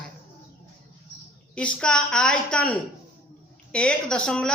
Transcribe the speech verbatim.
इसका आयतन एक दशमलव